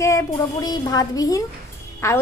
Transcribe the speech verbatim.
পুরোপুরি ভাতবিহীন।